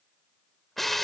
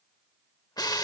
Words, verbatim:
(no speech)